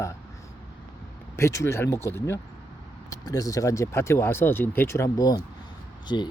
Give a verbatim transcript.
배추를 잘 먹거든요. 그래서 제가 이제 밭에 와서 지금 배추를 한번 이제